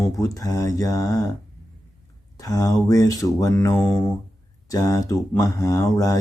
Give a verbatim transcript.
พุทธายะท้าวเวสสุวรรณโนจาตุมหารา